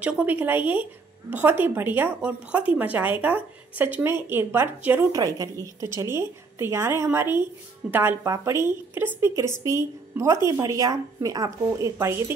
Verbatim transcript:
बच्चों को भी खिलाइए, बहुत ही बढ़िया और बहुत ही मज़ा आएगा। सच में एक बार ज़रूर ट्राई करिए। तो चलिए तैयार है हमारी दाल पापड़ी, क्रिस्पी क्रिस्पी, बहुत ही बढ़िया। मैं आपको एक बार ये